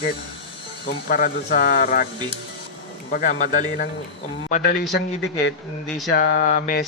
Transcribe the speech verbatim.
kumpara doon sa rugby. Kumbaga, madali lang, madali siyang idikit, hindi siya messy.